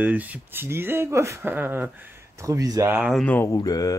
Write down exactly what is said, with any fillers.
euh, subtilisé quoi. Enfin, trop bizarre, un enrouleur.